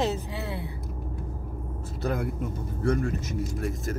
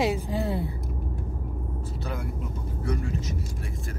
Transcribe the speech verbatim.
Evet. Fotoğrafa gitme bak. Gönlüydük şimdi direkt istedik.